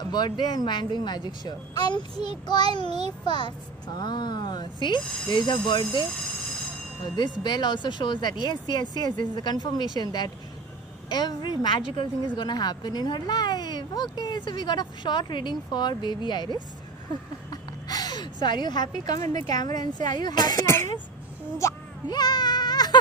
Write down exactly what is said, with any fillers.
birthday and man doing magic show. And she called me first. Ah, see, there is a birthday. Uh, this bell also shows that yes, yes, yes, this is a confirmation that every magical thing is gonna happen in her life. Okay, so we got a short reading for baby Iris. So are you happy? Come in the camera and say, are you happy, Iris? Yeah. Yeah.